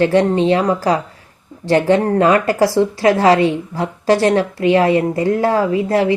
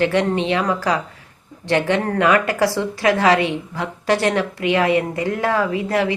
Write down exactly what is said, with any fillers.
ಜಗನ್ನಿಯಾಮಕ, ಜಗನ್ನಾಟಕ ಸೂತ್ರಧಾರಿ, ಭಕ್ತಜನ ಪ್ರಿಯ ಎಂದೆಲ್ಲ ವಿಧ